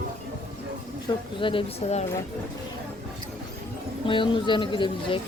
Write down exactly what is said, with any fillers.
Çok güzel elbiseler var. Mayonun üzerine gidebilecek.